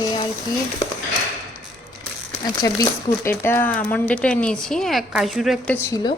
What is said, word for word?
আর কি আচ্ছা বিস্কুট, এটা আমন্ড এটা নিয়েছি, কাজুরও একটা ছিল।